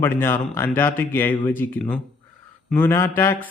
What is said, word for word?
പടിഞ്ഞാറും അന്റാർട്ടിക്കയായി വിഭജിക്കുന്നു. നുനാറ്റാക്സ്